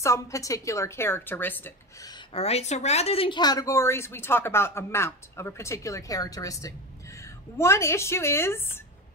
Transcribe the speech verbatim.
some particular characteristic. All right, so rather than categories, we talk about amount of a particular characteristic. One issue is